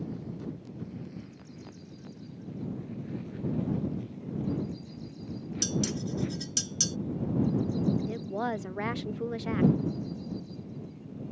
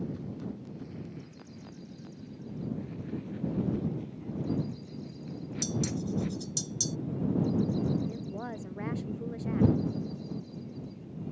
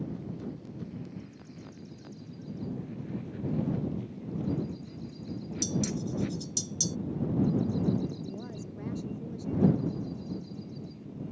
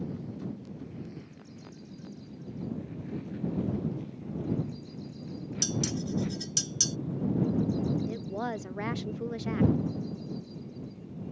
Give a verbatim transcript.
It was a rash and foolish act.